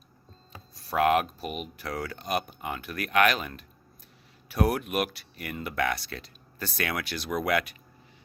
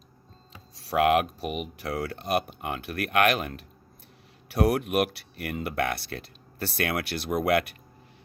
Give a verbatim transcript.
Frog pulled Toad up onto the island. Toad looked in the basket. The sandwiches were wet.